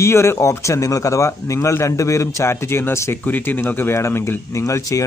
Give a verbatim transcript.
ഈ ഒരു ഓപ്ഷൻ നിങ്ങൾക്ക് അഥവാ നിങ്ങൾ രണ്ടുപേരും ചാറ്റ് ചെയ്യുന്ന സെക്യൂരിറ്റി നിങ്ങൾക്ക് വേണമെങ്കിൽ നിങ്ങൾ ചെയ്യേണ്ട